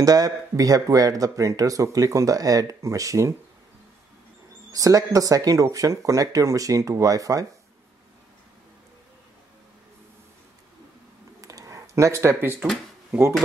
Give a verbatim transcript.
In the app, we have to add the printer, so click on the add machine. Select the second option, connect your machine to Wi-Fi. Next step is to go to the